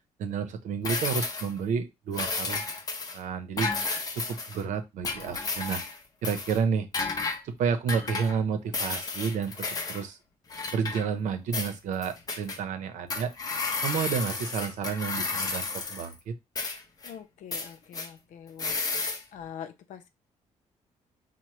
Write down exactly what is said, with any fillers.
Dan dalam satu minggu itu harus membeli dua karung kan, jadi cukup berat bagi aku. Nah, kira-kira nih, supaya aku nggak kehilangan motivasi dan tetap terus berjalan maju dengan segala rintangan yang ada, kamu ada nggak sih saran-saran yang bisa ngebantu aku bangkit? Oke oke oke. Wah, eee, itu pasti